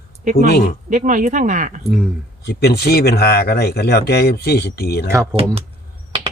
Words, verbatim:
ผู้หญิงเด็กน้อยอยู่ทางหน้าอืมสิเป็นสี่เป็นห้าก็ได้ก็แล้วแต่ เอฟ ซี สิตีนะครับผม